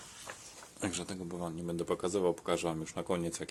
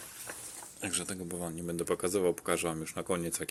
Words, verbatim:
Także tego wam nie będę pokazywał, pokażę wam już na koniec, jak